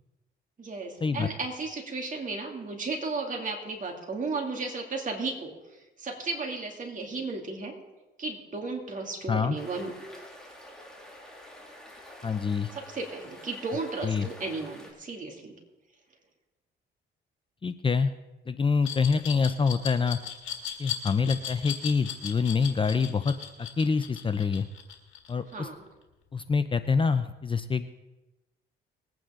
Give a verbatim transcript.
Yes, सही and बात है। ऐसी सिचुएशन में ना मुझे तो अगर मैं अपनी बात कहूँ और मुझे ऐसा लगता है सभी को, सबसे बड़ी लेसन यही मिलती है कि डोंट ट्रस्ट टू हाँ, एनीवन। हाँ जी, सबसे पहली कि don't okay, trust to anyone seriously. ठीक है। लेकिन कहीं न कहीं ऐसा होता है ना कि हमें लगता है कि जीवन में गाड़ी बहुत अकेली सी चल रही है और उस हाँ, उसमें कहते हैं ना कि जैसे